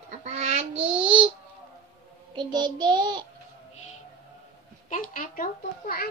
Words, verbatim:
Apa lagi? Ke Dede. Dan atau pokok